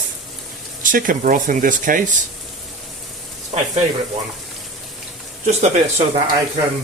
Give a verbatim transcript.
chicken broth in this case. It's my favourite one. Just a bit so that I can